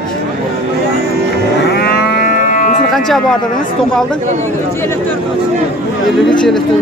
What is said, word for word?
Qancha bor dedingiz? To'q oldin? ellik uch ellik to'rt